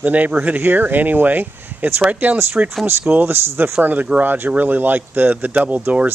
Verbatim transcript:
the neighborhood here anyway. It's right down the street from a school. This is the front of the garage. I really like the, the double doors